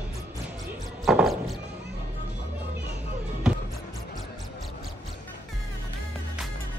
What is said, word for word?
(no speech)